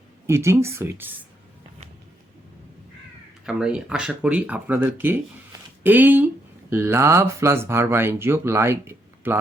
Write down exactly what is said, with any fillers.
Eating sweets. আমরা আশা করি আপনাদেরকে এই লাভ প্লাস ভার্ব আইএনজি যোগ লাইক